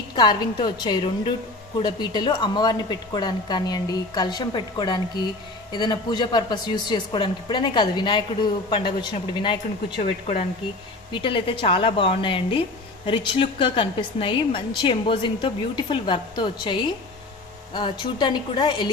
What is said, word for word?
కార్వింగ్తో వచ్చాయి రెండు కూడా పీటలు. అమ్మవారిని పెట్టుకోవడానికి కానివ్వండి, కలశం పెట్టుకోవడానికి, ఏదైనా పూజ పర్పస్ యూస్ చేసుకోవడానికి, ఇప్పుడనే కాదు వినాయకుడు పండగ వచ్చినప్పుడు వినాయకుడిని కూర్చోబెట్టుకోవడానికి పీటలు అయితే చాలా బాగున్నాయండి. రిచ్ లుక్గా కనిపిస్తున్నాయి, మంచి ఎంబోజింగ్తో బ్యూటిఫుల్ వర్క్తో వచ్చాయి. చూడటానికి కూడా